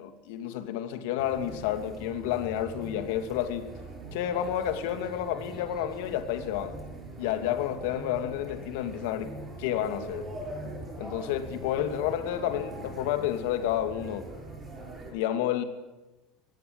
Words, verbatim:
y no sé, no se quieren organizar, no quieren planear su viaje, solo así, che, vamos a vacaciones con la familia, con los amigos y ya está, y se van. Y allá cuando estén realmente en el destino empiezan a ver qué van a hacer. Entonces, tipo, es realmente también la forma de pensar de cada uno. Digamos, el,